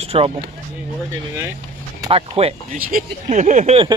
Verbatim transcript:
Trouble. You working tonight? I quit.